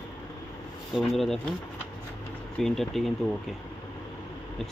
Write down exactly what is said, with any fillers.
তো বন্ধুরা দেখুন প্রিন্টারটি কিন্তু ওকে।